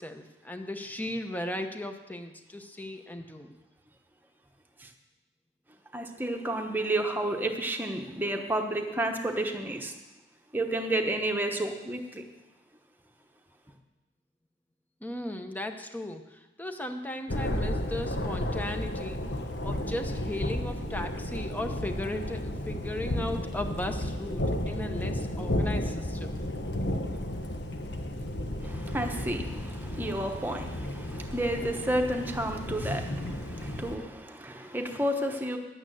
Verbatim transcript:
self and the sheer variety of things to see and do. I still can't believe how efficient their public transportation is. You can get anywhere so quickly. Mm, that's true. Though sometimes I miss the spontaneity of just hailing of taxi or figure it, figuring out a bus route in a less organized system. I see your point. There is a certain charm to that, too. It forces you